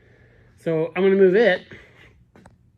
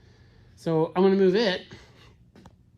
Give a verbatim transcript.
So I'm going to move it